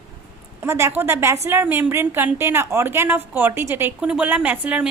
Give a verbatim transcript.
এবার দেখো the bachelor membrane contain organ of Corti, যেটা এক্ষুনি বললাম ব্যাচেলার